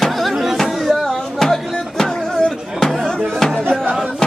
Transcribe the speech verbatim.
Kırmızı yanaklıdır, kırmızı yanaklıdır.